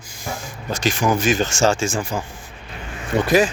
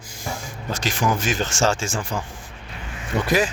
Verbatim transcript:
Parce qu'il faut vivre ça à tes enfants. Ok?